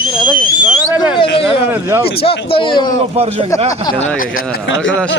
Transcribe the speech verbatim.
Zarar eder. Zarar eder ya. Bıçak dayıyor. Koparacaksın ha. Kenara gel kenara. Arkadaşlar.